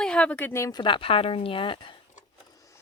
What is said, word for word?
I don't really have a good name for that pattern yet.